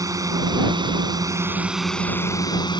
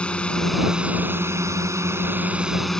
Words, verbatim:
(no speech)